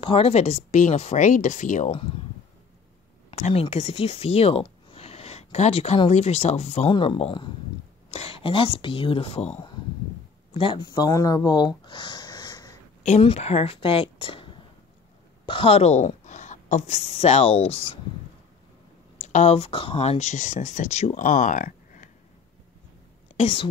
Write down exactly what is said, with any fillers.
part of it is being afraid to feel. I mean, because if you feel, God, you kind of leave yourself vulnerable. And that's beautiful. That vulnerable, imperfect puddle of cells of consciousness that you are is